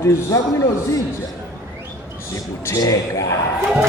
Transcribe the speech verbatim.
Zagwino zija zikuteka.